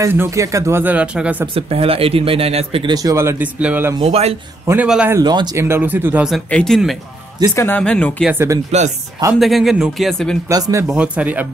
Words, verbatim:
Nokia का दो हज़ार अठारह का सबसे पहला अठारह बाई नौ एस्पेक्ट रेशियो वाला डिस्प्ले वाला मोबाइल होने वाला है लॉन्च एम डब्ल्यू सी दो हज़ार अठारह में, जिसका नाम है नोकिया सेवन प्लस। हम देखेंगे नोकिया सेवन प्लस में बहुत सारी